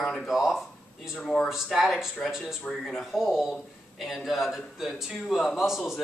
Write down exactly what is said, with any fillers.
round of golf. These are more static stretches where you're going to hold, and uh, the, the two uh, muscles that